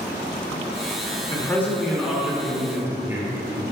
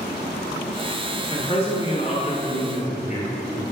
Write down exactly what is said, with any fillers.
And presently an object is moving with you.